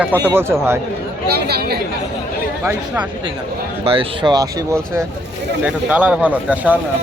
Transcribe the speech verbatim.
কত বলছে ভাই? বাইশশো আশি টাকা। বাইশশো আশি বলছে। একটু কালার ভালো, দেশাল